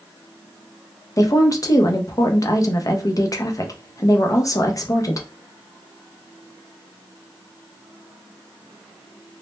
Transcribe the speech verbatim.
They formed too an important item of everyday traffic, and they were also exported.